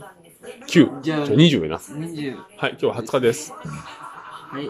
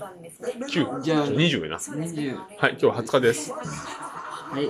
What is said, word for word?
きゅう、じゃあにじゅうな。にじゅう。はい、今日ははつかです。はい。